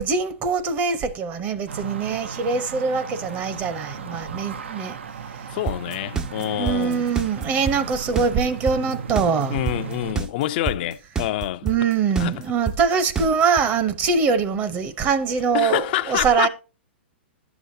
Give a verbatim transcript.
人口と面積はね別にね比例するわけじゃないじゃない。まあねねそうね。うん。えー、なんかすごい勉強になったわ。うんうん。面白いね。うん。うん。たかしくんはあの地理よりもまず漢字のおさらい